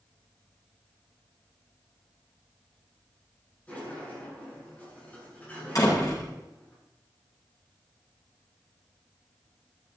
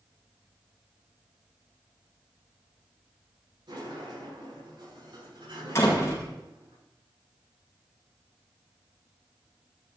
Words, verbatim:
(no speech)